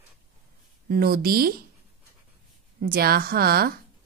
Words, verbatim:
নদী যাহা